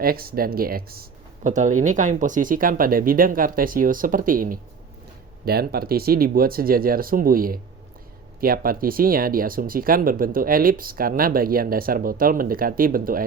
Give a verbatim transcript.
X, dan G X. Botol ini kami posisikan pada bidang kartesius seperti ini. Dan partisi dibuat sejajar sumbu Y. Tiap partisinya diasumsikan berbentuk elips karena bagian dasar botol mendekati bentuk